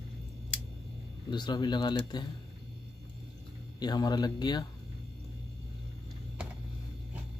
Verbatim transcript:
दूसरा भी लगा लेते हैं। ये हमारा लग गया।